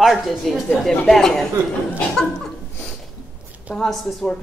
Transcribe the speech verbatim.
heart disease that did Batman. The hospice worker